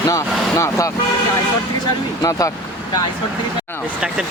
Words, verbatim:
না না থাক না থাক